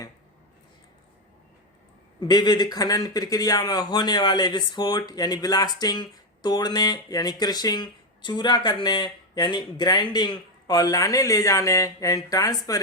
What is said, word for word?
विविध खनन प्रक्रिया में होने वाले विस्फोट यानी ब्लास्टिंग, तोड़ने यानी क्रशिंग, चूरा करने यानी ग्राइंडिंग और लाने ले जाने यानी ट्रांसफर